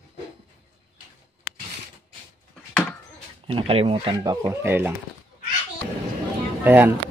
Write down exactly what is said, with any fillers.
Nakalimutan pa ako. Kaya lang. Ayan.